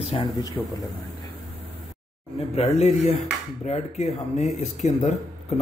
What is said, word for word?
Sandwich के ऊपर लगाएंगे। हमने ब्रेड ले लिया, ब्रेड के हमने इसके अंदर